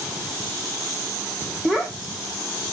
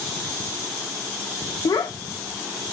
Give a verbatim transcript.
Hmm?